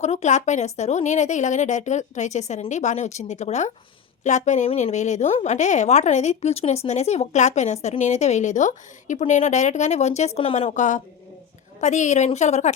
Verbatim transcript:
ఒక్కొక్కరు క్లాత్ పైన వేస్తారు. నేనైతే ఇలాగనే డైరెక్ట్‌గా ట్రై చేశానండి. బాగానే వచ్చింది ఇట్లా కూడా. క్లాత్ పైన ఏమి నేను వేయలేదు. అంటే వాటర్ అనేది పీల్చుకునేస్తుంది అనేసి ఒక క్లాత్ పైన వేస్తారు. నేనైతే వేయలేదు. ఇప్పుడు నేను డైరెక్ట్‌గానే వంచేసుకున్న మనం ఒక పది ఇరవై నిమిషాల వరకు